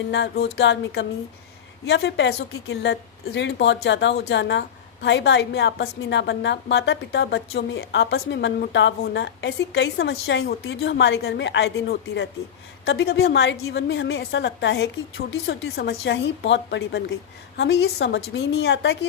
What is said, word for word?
मिलना, रोज़गार में कमी या फिर पैसों की किल्लत, ऋण बहुत ज़्यादा हो जाना, भाई भाई में आपस में ना बनना, माता पिता बच्चों में आपस में मनमुटाव होना, ऐसी कई समस्याएं होती हैं जो हमारे घर में आए दिन होती रहती है। कभी कभी हमारे जीवन में हमें ऐसा लगता है कि छोटी छोटी समस्या ही बहुत बड़ी बन गई। हमें ये समझ में ही नहीं आता कि